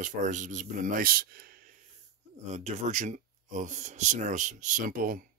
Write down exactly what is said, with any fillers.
as far as there's been a nice uh, divergent of scenarios. Simple,